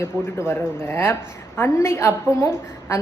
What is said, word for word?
போட்டுட்டு வர்றவங்க அன்னை அப்பமும்